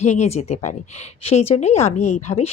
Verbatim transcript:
ভেঙে যেতে পারে। সেই জন্যই আমি এইভাবে